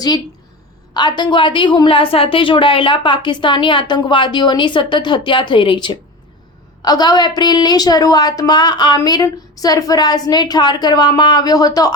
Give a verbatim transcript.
જીત આતંકવાદી હુમલા સાથે જોડાયેલા પાકિસ્તાની આતંકવાદીઓની સતત હત્યા થઈ રહી છે। અગાઉ એપ્રિલની શરૂઆતમાં આમિર સરફરાઝને ઠાર કરવામાં આવ્યો હતો।